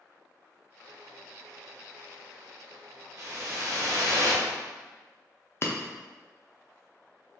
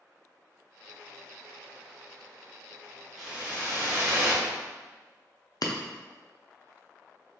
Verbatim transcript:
(no speech)